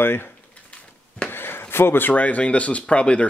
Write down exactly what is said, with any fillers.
Phobos Rising, this is probably their